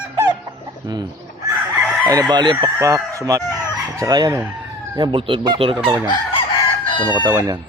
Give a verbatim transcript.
Hmm. Ay, nabali ang pakpak. Sumat. At saka yan, oh. Yan, bulto-bulto rin katawan niya. Sa mga katawan niya.